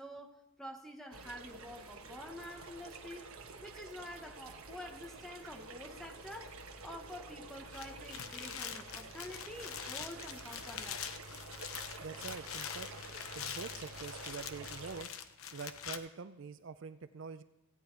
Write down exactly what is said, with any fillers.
procedure has evolved for bone-mass industry, which is why the coexistence of both sectors offer people choices based on their personality, goals and comfort level. That's right. In fact, if both sectors collaborate more, like private companies offering technology